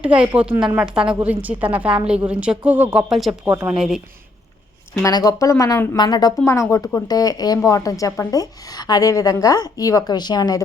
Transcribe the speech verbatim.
గా అయిపోతుంది అనమాట. తన గురించి తన ఫ్యామిలీ గురించి ఎక్కువగా గొప్పలు చెప్పుకోవటం అనేది. మన గొప్పలు మనం మన డప్పు మనం కొట్టుకుంటే ఏం బాగుంటుంది చెప్పండి. అదేవిధంగా ఈ ఒక్క విషయం అనేది